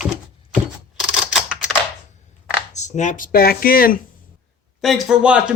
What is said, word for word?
Snaps back in. Thanks for watching.